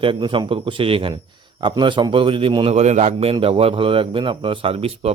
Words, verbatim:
একদম সম্পর্ক শেষ এখানে। আপনারা সম্পর্ক যদি মনে করেন রাখবেন, ব্যবহার ভালো রাখবেন, আপনারা সার্ভিস